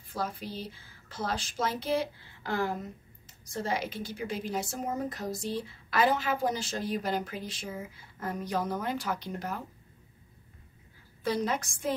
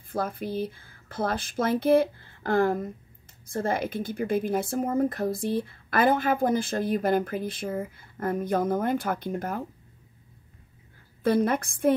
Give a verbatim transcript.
fluffy plush blanket um, so that it can keep your baby nice and warm and cozy. I don't have one to show you, but I'm pretty sure um, y'all know what I'm talking about. The next thing